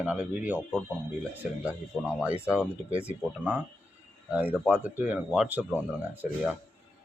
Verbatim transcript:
என்னால் video upload பண்ண முடியல சரிங்களா. இப்போ நான் வாய்ஸாக வந்துட்டு பேசி போட்டேன்னா இதை பார்த்துட்டு எனக்கு வாட்ஸ்அப்பில் வந்துடுங்க சரியா.